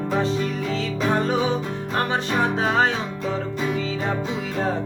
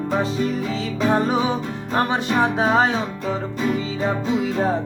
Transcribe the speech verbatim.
বাসিলি ভালো আমার সাদা অন্তর পুইরা পুইরা